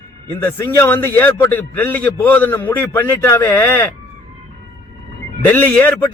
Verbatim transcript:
இந்த சிங்கம் வந்து ஏர்போர்ட்டுக்கு டெல்லிக்கு போகுதுன்னு முடிவு பண்ணிட்டாவே டெல்லி ஏர்போர்ட்